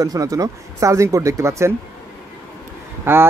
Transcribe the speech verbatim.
শোনার জন্য charging port দেখতে পাচ্ছেন।